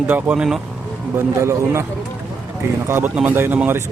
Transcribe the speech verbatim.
Dako ano, no? Bandala una. Okay, nakabot naman tayo ng mga risk.